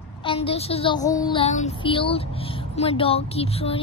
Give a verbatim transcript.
And this is the whole land field. My dog keeps running.